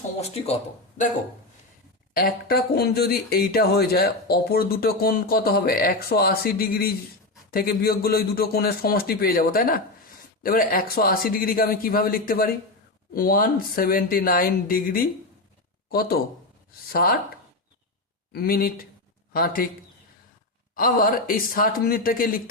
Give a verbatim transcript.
সমষ্টি কত। দেখো একটা কোণ যদি এইটা হয়ে যায়, অপর দুটো কোণ কত হবে, একশো আশি ডিগ্রি থেকে বিয়োগ করলে ওই দুটো কোণের সমষ্টি পেয়ে যাবো, তাই না। এবারে একশো আশি ডিগ্রিকে আমি কিভাবে লিখতে পারি, ওয়ান সেভেন্টি নাইন ডিগ্রি কত, ষাট মিনিট। হ্যাঁ ঠিক। আবার এই ষাট মিনিটটাকে লিখতে